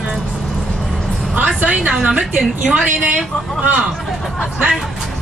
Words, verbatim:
啊，所以呢，我们点樱花梨呢，啊，来。